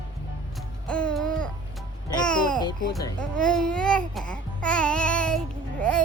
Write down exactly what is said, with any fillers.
ไหนพูดดิพูดหน่อย